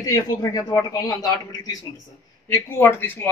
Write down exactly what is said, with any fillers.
అయితే a folk నాకు ఎంత వాటర్ కావాలో అంత ఆటోమేటిక్ తీసుకుంటుంది సార్. ఎక్కువ వాటర్ తీసుకుని